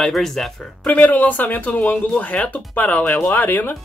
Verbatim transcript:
Cyber Zephyr. Primeiro lançamento no ângulo reto, paralelo à arena,